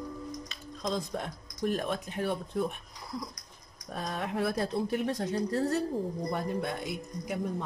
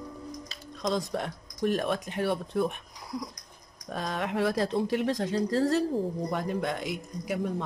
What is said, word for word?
خلاص بقى كل الاوقات الحلوه بتروح. فرحمه دلوقتي هتقوم تلبس عشان تنزل، وبعدين بقى ايه نكمل مع